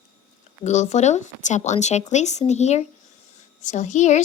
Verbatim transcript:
Google Photos, tap on checklist in here. So here's